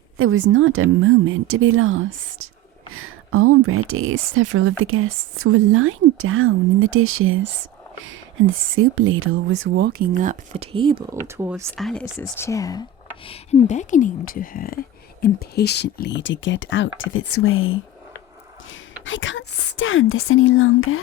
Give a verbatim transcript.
There was not a moment to be lost. Already several of the guests were lying down in the dishes, and the soup ladle was walking up the table towards Alice's chair and beckoning to her impatiently to get out of its way. "I can't stand this any longer,"